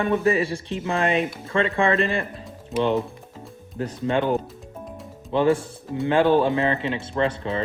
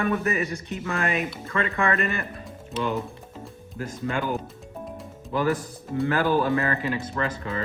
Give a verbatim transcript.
with it is just keep my credit card in it. Well, this metal, well, this metal American Express card.